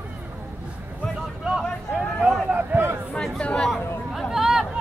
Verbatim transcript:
Come on,